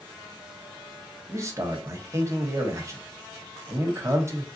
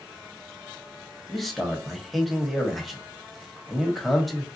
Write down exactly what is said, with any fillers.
You start by hating the irrational, and you come to